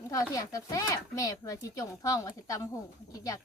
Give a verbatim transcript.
มันทอดเสียงแซ่บๆแม่เพื่อสิจงท้องว่าสิตำหุ่งคิดอยาก